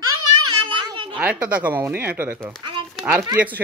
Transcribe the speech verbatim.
আরেকটা দেখাও মামনি, আরেকটা দেখাও। আর কি একশো